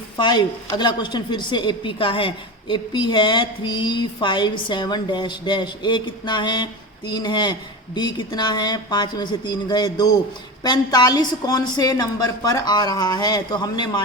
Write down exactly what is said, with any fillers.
Five. अगला question फिर से एपी का है, एपी है three five seven dash dash. ए कितना है, तीन है। डी कितना है, पाँच में से तीन गए, दो। पैंतालीस कौन से नंबर पर आ रहा है, तो हमने